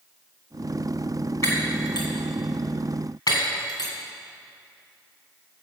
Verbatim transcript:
(no speech)